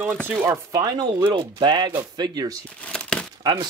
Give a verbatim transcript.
On to our final little bag of figures here. I'm